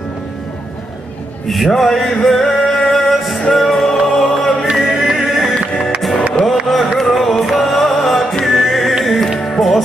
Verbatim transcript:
Γιαιδέστε όλοι τον ακροβάτη πως